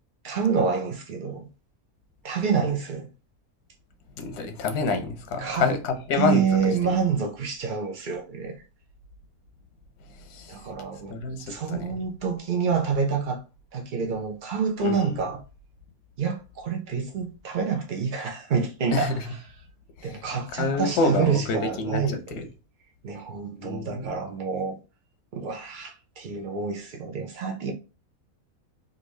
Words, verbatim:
買うのはいいんですけど、食べないんですよ。それ食べないんですか？買って満足して満足しちゃうんですよね。だからその時には食べたかったけれども、買うとなんか、うん、いやこれ別に食べなくていいかなみたいな。でも買っちゃったし食べるしかない。目的になっちゃってる。ね、本当だからもううわーっていうの多いっすよ。でもサーティ